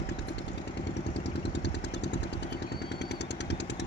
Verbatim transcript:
(no speech)